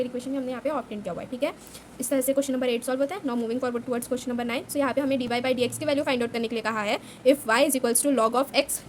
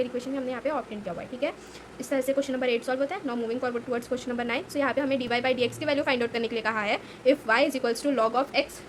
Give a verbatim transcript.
Equation में हमने यहाँ पे ऑप्टेंड किया हुआ है, ठीक है। इस तरह से क्वेश्चन नंबर एट सॉल्व होता है। Now moving forward towards question number nine. सो यहाँ पे हमें D Y by D x की वैल्यू फाइंड आउट करने के लिए कहा है। If Y is equals to log of x